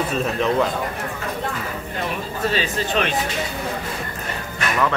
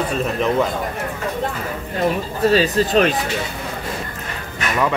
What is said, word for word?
质很柔软。嗯，这个也是 Choice 的。好，老板。